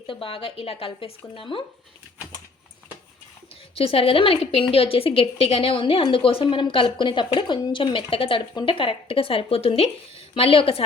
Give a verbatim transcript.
తో బాగా ఇలా కలిపేసుకుందాము. చూసారు కదా మనకి పిండి వచ్చేసి గట్టిగానే ఉంది, అందుకోసం మనం కలుపుకునేటప్పుడే కొంచెం మెత్తగా తడుపుకుంటే కరెక్ట్గా సరిపోతుంది. మళ్ళీ ఒకసారి